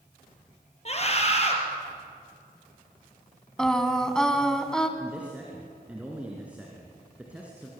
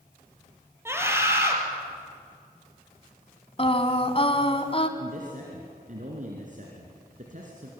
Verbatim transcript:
Uh, uh, uh. In this setting, and only in this setting, the tests of